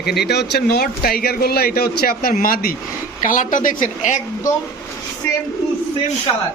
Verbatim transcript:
দেখেন এটা হচ্ছে নট টাইগার গোল্লা, এটা হচ্ছে আপনার মাদি। কালারটা দেখছেন একদম সেম টু সেম কালার,